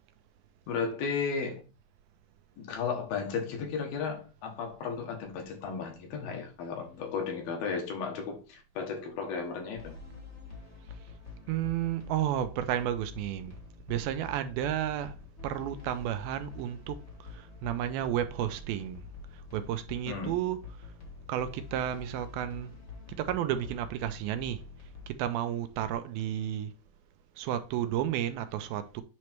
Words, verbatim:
Berarti kalau budget gitu kira-kira apa perlu ada budget tambahan gitu nggak ya kalau untuk coding itu atau ya cuma cukup budget ke programmernya itu? Hmm, oh, pertanyaan bagus nih. Biasanya ada perlu tambahan untuk namanya web hosting. Web hosting Hmm. itu kalau kita misalkan kita kan udah bikin aplikasinya nih, kita mau taruh di suatu domain atau suatu